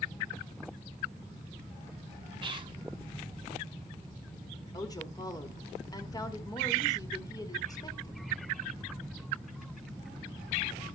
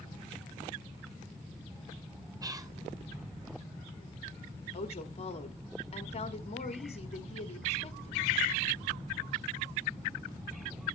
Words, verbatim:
Ojo followed and found it more easy than he had expected.